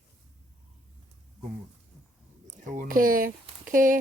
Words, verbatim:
กลุ่ม เค เค